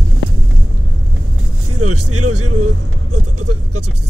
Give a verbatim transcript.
ilus, ilus, ilus, oota, oota, katsuks